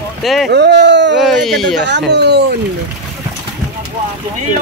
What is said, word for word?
Teh. Oh, iya.